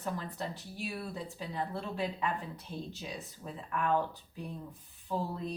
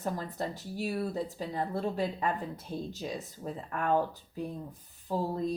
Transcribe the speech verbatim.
someone's done to you that's been a little bit advantageous without being fully